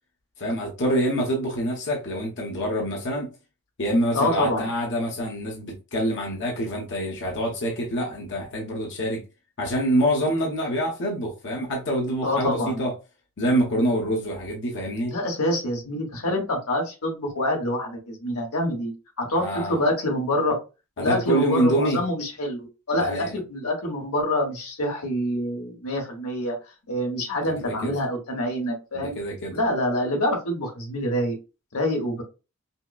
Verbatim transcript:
فاهم؟ هتضطر يا اما تطبخ لنفسك لو انت متغرب مثلا، يا اما مثلا اه لو قعدت طبعا. قاعده مثلا الناس بتتكلم عن الاكل فانت مش هتقعد ساكت، لا انت محتاج برضو تشارك، عشان معظمنا بنع- بيعرف يطبخ، فاهم؟ حتى لو تطبخ اه حاجه طبعا. بسيطه زي المكرونه والرز والحاجات دي، فاهمني؟ ده اساسي يا زميلي، تخيل انت ما بتعرفش تطبخ وقاعد لوحدك يا زميلي، هتعمل ايه؟ هتقعد تطلب آه، اكل من بره؟ هتاكل الاكل كل من يوم بره اندومي. معظمه مش حلو، ده ولا الاكل حقيقة. الاكل من بره مش صحي مية في المية. إيه، مش حاجه ده انت كده كده. بعملها قدام عينك، ده فاهم؟ كده كده. لا لا لا، اللي بيعرف يطبخ يا زميلي رايق، رايق